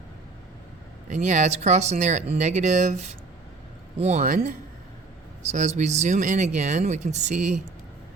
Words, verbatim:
And yeah, it's crossing there at negative one. So as we zoom in again, we can see